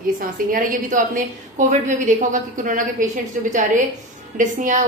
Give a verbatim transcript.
ये सांसें नहीं आ रही। ये भी तो आपने कोविड में भी देखा होगा कि कोरोना के पेशेंट्स जो बेचारे डिस्निया